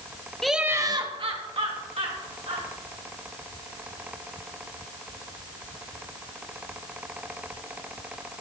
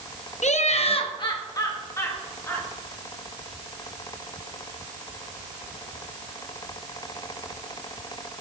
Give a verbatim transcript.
(no speech)